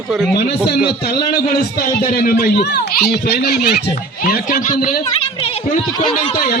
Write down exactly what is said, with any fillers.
ಮನಸ್ಸನ್ನು ತಲ್ಲಣಗೊಳಿಸ್ತಾ ಇದ್ದಾರೆ ನಮ್ಮ ಈ ಫೈನಲ್ ಮ್ಯಾಚ್. ಯಾಕಂತಂದ್ರೆ ಕುಳಿತುಕೊಂಡಂತ